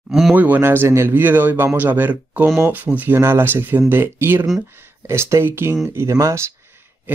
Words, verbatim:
Muy buenas, en el vídeo de hoy vamos a ver cómo funciona la sección de earn, staking y demás